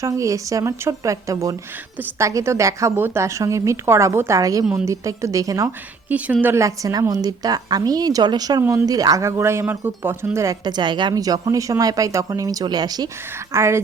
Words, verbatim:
সঙ্গে এসছে আমার ছোট্ট একটা বোন। তো তাকে তো দেখাবো, তার সঙ্গে মিট করাবো। তার আগে মন্দিরটা একটু দেখে নাও, কি সুন্দর লাগছে না মন্দিরটা। আমি জলেশ্বর মন্দির আগাগোড়াই আমার খুব পছন্দের একটা জায়গা, আমি যখনই সময় পাই তখনই আমি চলে আসি। আর